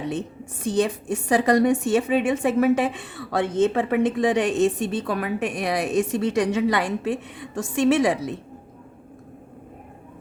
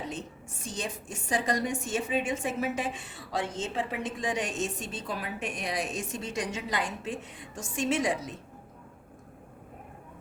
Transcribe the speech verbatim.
C F, इस circle में C F radial segment है और ये परपेंडिकुलर है ए C B common A C B tangent line पे। तो सिमिलरली